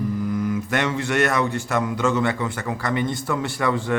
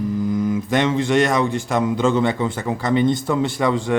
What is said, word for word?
Znajomý mówi, że jechał gdzieś tam drogą jakąś taką kamienistą, myślał, że